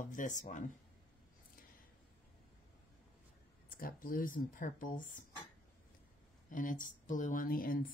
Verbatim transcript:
of this one. It's got blues and purples, and it's blue on the inside.